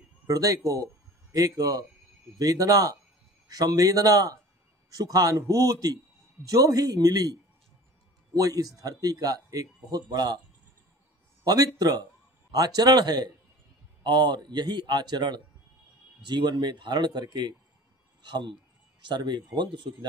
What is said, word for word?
हृदय को एक वेदना, संवेदना, सुखानुभूति जो भी मिली वो इस धरती का एक बहुत बड़ा पवित्र आचरण है। और यही आचरण जीवन में धारण करके हम सर्वे भवन्तु सुखिनः